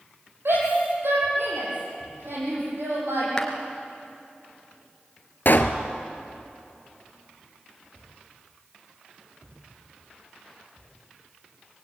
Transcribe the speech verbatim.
(no speech)